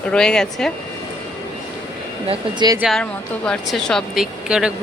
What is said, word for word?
রয়ে গেছে। দেখো যে যার মতো পারছে সব দিক করে